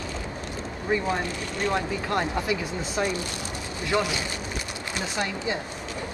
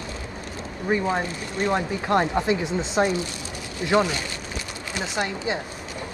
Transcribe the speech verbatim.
Rewind, Rewind, Be Kind, I think is in the same genre. In the same, yeah.